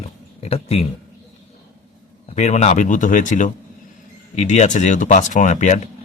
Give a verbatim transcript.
এটা তিন, অ্যাপিয়ার মানে আবির্ভূত হয়েছিল, ইডি আছে যেহেতু পাস্ট ফর্ম অ্যাপিয়ার্ড।